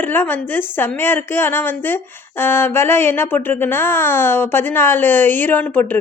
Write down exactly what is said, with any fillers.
எல்லாம் வந்து செம்மையாக இருக்குது. ஆனால் வந்து விலை என்ன போட்டிருக்குன்னா பதினாலு ஈரோன்னு போட்டிருக்கு.